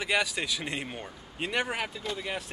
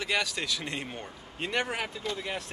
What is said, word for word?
the gas station anymore. You never have to go to the gas station.